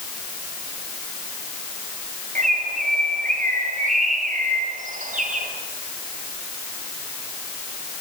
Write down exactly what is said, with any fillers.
(no speech)